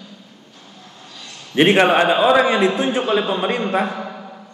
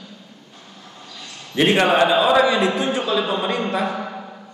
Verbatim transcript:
Jadi kalau ada orang yang ditunjuk oleh pemerintah